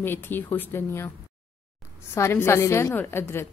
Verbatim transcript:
मेथी, खुश धनिया, सारे मसाले और अदरक।